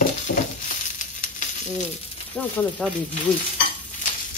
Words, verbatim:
Mmh. C'est en train de faire des bruits.